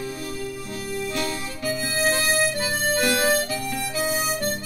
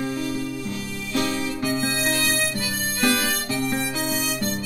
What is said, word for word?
(no speech)